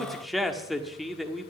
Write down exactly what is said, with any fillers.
suggest that she that we